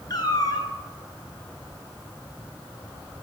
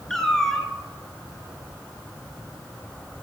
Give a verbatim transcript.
(no speech)